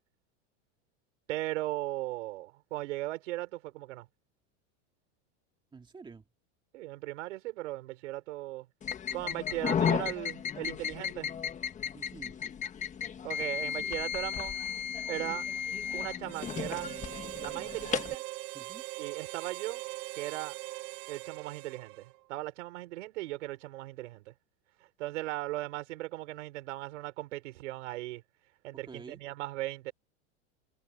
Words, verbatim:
Pero cuando llegué a bachillerato fue como que no. ¿En serio? Sí, en primaria sí, pero en bachillerato, como en bachillerato yo era el, el inteligente, Ujú. porque en bachillerato éramos, era una chama que era la más inteligente Ujú. y estaba yo que era el chamo más inteligente. Estaba la chama más inteligente y yo que era el chamo más inteligente. Entonces la- los demás siempre como que nos intentaban hacer una competición ahí entre Ok. quién tenía más veinte.